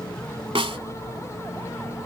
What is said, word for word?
(no speech)